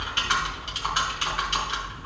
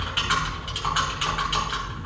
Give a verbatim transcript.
(no speech)